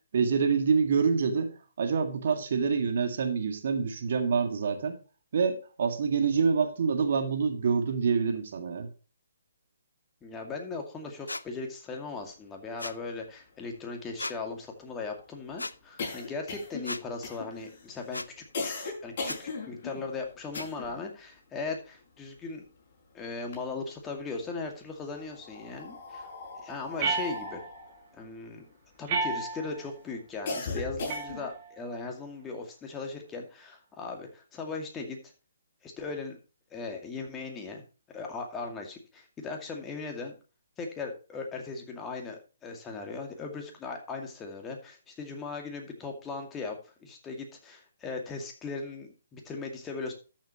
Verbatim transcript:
becerebildiğimi görünce de acaba bu tarz şeylere yönelsem mi gibisinden bir düşüncem vardı zaten. Ve aslında geleceğime baktığımda da ben bunu gördüm diyebilirim sana ya. Ya ben de o konuda çok beceriksiz sayılmam aslında. Bir ara böyle elektronik eşya alım satımı da yaptım mı? Hani gerçekten iyi parası var. Hani mesela ben küçük hani küçük miktarlarda yapmış olmama rağmen eğer düzgün e, mal alıp satabiliyorsan her türlü kazanıyorsun yani. Yani ama şey gibi. em, tabii ki riskleri de çok büyük yani. İşte yazılımcı da ya da yazılım bir ofisinde çalışırken abi sabah işine git. İşte öğlen e, yemeğini ye. E, a- Arna çık. Git akşam evine dön. Tekrar ö- ertesi gün aynı e, senaryo. Hadi öbürsü gün a- aynı senaryo. İşte cuma günü bir toplantı yap. İşte git e, tesklerin bitirmediyse böyle